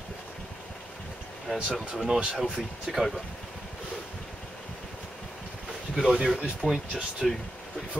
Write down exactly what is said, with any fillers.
and settle to a nice healthy tick over. It's a good idea at this point just to put your foot